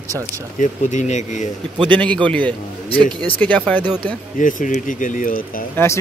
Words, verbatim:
अच्छा अच्छा, ये पुदीने की है। ये पुदीने की गोली है। इसके, इसके क्या फ़ायदे होते हैं? ये एसिडिटी के लिए होता है।